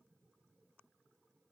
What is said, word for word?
(no speech)